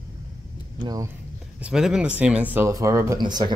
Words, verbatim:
No. This might have been the same install if whoever put in the second